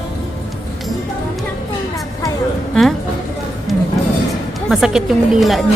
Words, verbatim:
Ha? Hmm. Masakit yung dila niya.